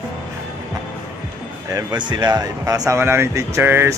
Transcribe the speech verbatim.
Ayan po sila, kasama namin teachers.